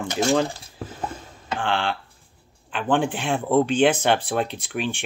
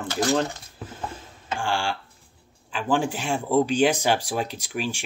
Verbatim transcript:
I'm doing. Uh, I wanted to have O B S up so I could screen share.